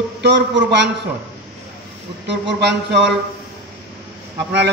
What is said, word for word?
উত্তর পূর্বাঞ্চল উত্তর পূর্বাঞ্চল আপনারা